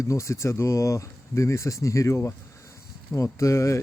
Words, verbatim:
відноситься до Дениса Снігирьова. От,